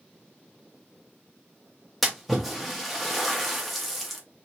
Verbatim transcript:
(no speech)